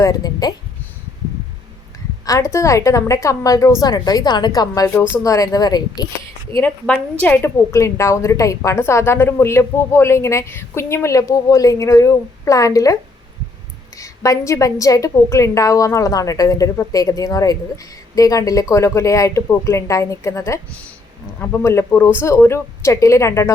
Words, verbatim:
വരുന്നുണ്ട്. അടുത്തതായിട്ട് നമ്മുടെ കമ്മൽ റോസാണ് കേട്ടോ. ഇതാണ് കമ്മൽ റോസ് എന്ന് പറയുന്ന വെറൈറ്റി. ഇങ്ങനെ ബഞ്ചായിട്ട് പൂക്കൾ ഉണ്ടാവുന്നൊരു ടൈപ്പാണ്. സാധാരണ ഒരു മുല്ലപ്പൂ പോലെ ഇങ്ങനെ കുഞ്ഞു മുല്ലപ്പൂ പോലെ ഇങ്ങനെ ഒരു പ്ലാന്റിൽ ബഞ്ച് ബഞ്ചായിട്ട് പൂക്കൾ ഉണ്ടാവുക എന്നുള്ളതാണ് കേട്ടോ ഇതിൻ്റെ ഒരു പ്രത്യേകത എന്ന് പറയുന്നത്. ഇതേ കണ്ടില്ലേ കൊല കൊലയായിട്ട് പൂക്കൾ ഉണ്ടായി നിൽക്കുന്നത്. അപ്പം മുല്ലപ്പൂ റോസ് ഒരു ചട്ടിയിൽ രണ്ടെണ്ണം